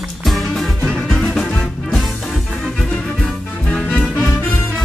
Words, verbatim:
(no speech)